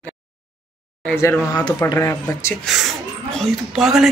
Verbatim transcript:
इधर वहाँ तो पढ़ रहे हैं आप बच्चे। भाई तो पागल है।